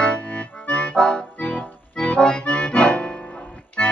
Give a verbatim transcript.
(no speech)